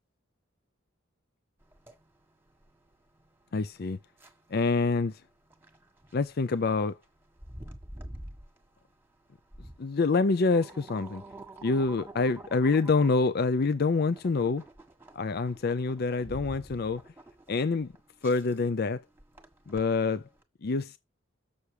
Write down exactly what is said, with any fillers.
I see. And let's think about. Let me just ask you something. You, I, I really don't know. I really don't want to know. I, I'm telling you that I don't want to know any further than that. But you